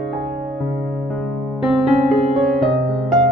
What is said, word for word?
(no speech)